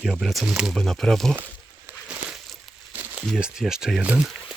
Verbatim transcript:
I obracam głowę na prawo. I jest jeszcze jeden.